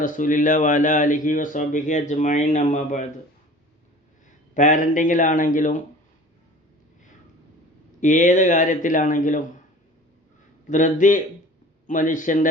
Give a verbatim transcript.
റസൂലില്ലാ വഅലാ അലിഹി വസഹ്ബിഹി അജ്മഈൻ അമ്മാ ബഅദ്. പാരൻറ്റിങ്ങിലാണെങ്കിലും ഏത് കാര്യത്തിലാണെങ്കിലും ധൃതി മനുഷ്യൻ്റെ